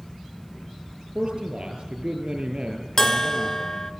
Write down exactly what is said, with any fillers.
First and last, a good many men come home.